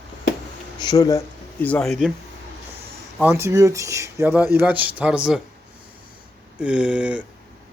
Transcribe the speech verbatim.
Şöyle izah edeyim. Antibiyotik ya da ilaç tarzı e,